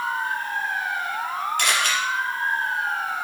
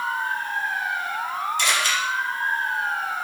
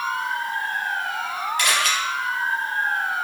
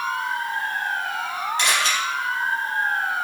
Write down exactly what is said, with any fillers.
(no speech)